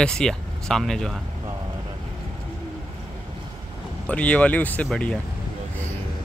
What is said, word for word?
AC है सामने जो है, और ये वाली उससे बड़ी है।